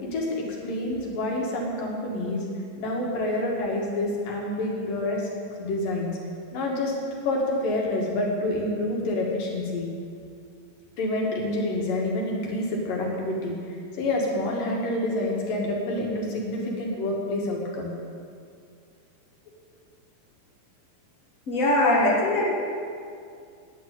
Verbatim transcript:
It just explains why some companies now prioritize this ambiguous designs, not just for the fairness but to improve their efficiency, prevent injuries, and even increase the productivity. So, yeah, small handle designs can ripple into significant workplace outcome. Yeah, and I think that